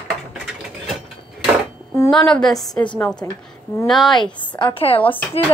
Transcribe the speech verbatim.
None of this is melting. Nice. Okay, let's do that.